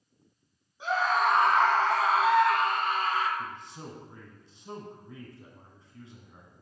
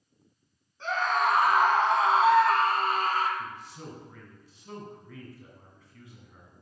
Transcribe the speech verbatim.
He was so grieved, so grieved at my refusing her.